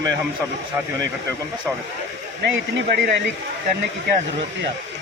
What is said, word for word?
में हम सब साथियों ने इकट्ठे होकर उनका स्वागत किया। नहीं, इतनी बड़ी रैली करने की क्या जरूरत थी आप?